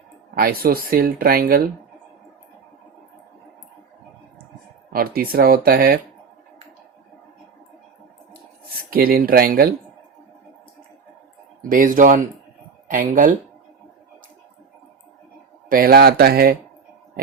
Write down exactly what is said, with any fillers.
ISOCELL triangle, और तीसरा होता है scalene triangle based on angle. पहला आता है